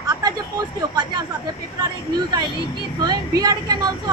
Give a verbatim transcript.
आता जे पोस्ट येवपाचे आसा ते पेपरार एक न्यूज आयली की थंय बीएड कॅन ऑल्सो